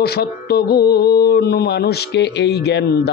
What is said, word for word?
সত্যগুণ মানুষকে এই জ্ঞান